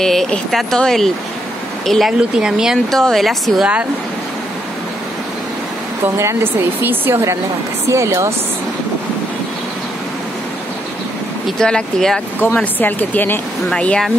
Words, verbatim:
Eh, está todo el, el aglutinamiento de la ciudad con grandes edificios, grandes rascacielos y toda la actividad comercial que tiene Miami.